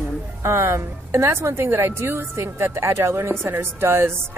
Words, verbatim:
Um, and that's one thing that I do think that the Agile Learning Centers does